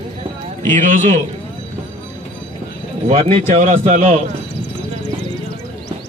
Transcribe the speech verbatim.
ఈరోజు వర్ని చౌరస్తాలో